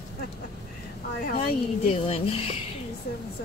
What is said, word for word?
Hi, how, how are you doing?